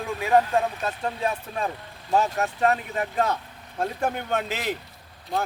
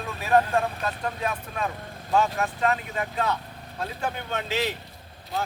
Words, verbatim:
నిరంతరం కష్టం చేస్తున్నారు. మా కష్టానికి తగ్గ ఫలితం ఇవ్వండి. మా